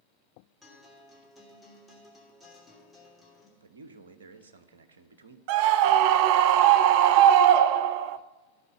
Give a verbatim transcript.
But usually there is some connection between...